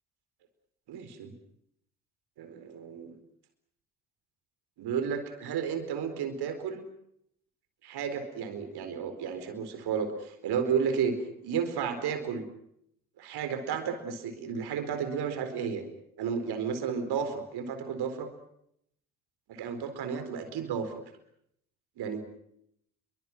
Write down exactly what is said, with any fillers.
ماشي. تمام. بيقول لك هل انت ممكن تاكل حاجه بت... يعني يعني هو يعني مش عارف اوصفها لك. اللي هو بيقول لك ايه، ينفع تاكل حاجه بتاعتك بس الحاجه بتاعتك دي بقى مش عارف ايه هي. انا م- يعني مثلا ضوافرك، ينفع تاكل ضوافرك؟ لكن انا متوقع ان هي هتبقى اكيد ضوافر يعني.